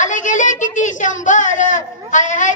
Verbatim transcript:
आले गेले किती शंभर, हाय हाय